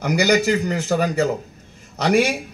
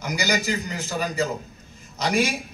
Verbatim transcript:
आमगेले चीफ मिनिस्टरान केलो आनी